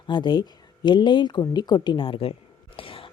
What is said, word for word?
அதை எல்லையில் கொண்டு கொட்டினார்கள்.